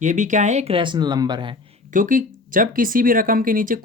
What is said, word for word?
ये भी क्या है, एक रैशनल नंबर है, क्योंकि जब किसी भी रकम के नीचे